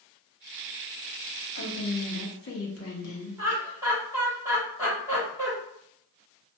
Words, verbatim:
Opening it up for you, Brendan.